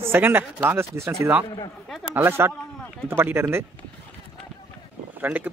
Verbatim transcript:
Second longest distance இதுதான். நல்லா short முத்துப்பாட்டிகிட்ட இருந்து ஃப்ரெண்டுக்கு